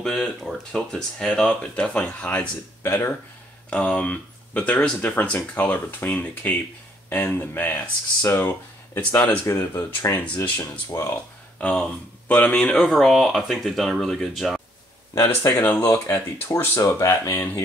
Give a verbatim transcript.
bit or tilt its head up, it definitely hides it better. Um, but there is a difference in color between the cape and the mask, so it's not as good of a transition as well. Um, but I mean, overall, I think they've done a really good job. Now just taking a look at the torso of Batman here.